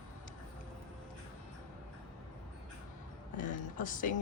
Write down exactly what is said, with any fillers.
And posting